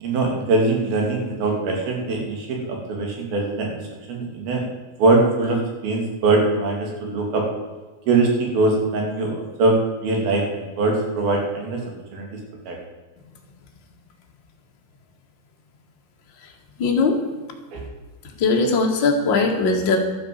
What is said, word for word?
You know, encouraging learning without pressure, they initiate observation rather than instruction. In a world full of screens, birds remind us to look up. Curiosity grows when you observe real life, and birds provide endless opportunities for that. You know, there is also a quiet wisdom